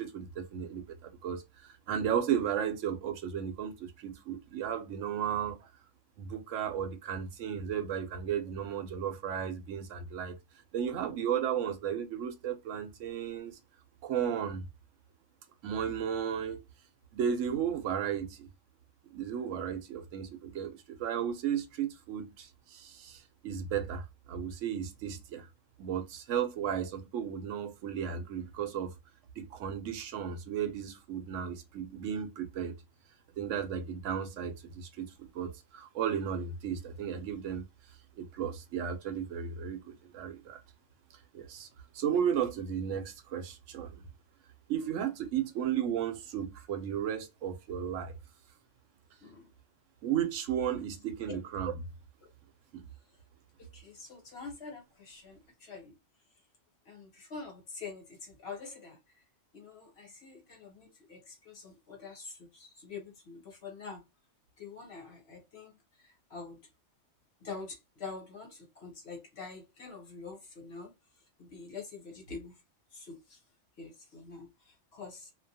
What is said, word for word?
street food is definitely better because, and there are also a variety of options when it comes to street food. You have the normal buka or the canteens whereby you can get the normal jollof rice, beans and the likes. Then you have the other ones like maybe roasted plantains, corn, moi moi. There's a whole variety. There's a whole variety of things you could get with street food. I would say street food is better. I would say it's tastier. But health wise, some people would not fully agree because of the conditions where this food now is pre- being prepared. I think that's like the downside to the street food. But all in all, in taste, I think I give them a plus. They are actually very, very good in that regard. Yes. So moving on to the next question. If you had to eat only one soup for the rest of your life, which one is taking the crown? Okay, so to answer that question, actually, um, before I would say anything, to- I would just say that, you know, I see kind of need to explore some other soups to be able to know. But for now, the one I, I I think I would that would that would want to cont- like that I kind of love for now would be, let's say, vegetable soup. Yes, for now, cause